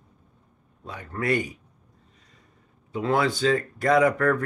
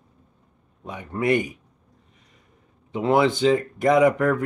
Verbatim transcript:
like me. The ones that got up every